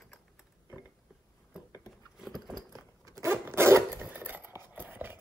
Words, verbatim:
(no speech)